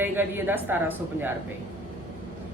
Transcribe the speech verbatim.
ਆਏਗਾ ਜੀ ਇਹਦਾ ਸਤਾਰਾਂ ਸੌ ਪੰਜਾਹ ਰੁਪਏ।